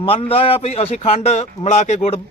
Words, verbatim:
ਮੰਨਦਾ ਆ ਵੀ ਅਸੀਂ ਖੰਡ ਮਿਲਾ ਕੇ ਗੁੜ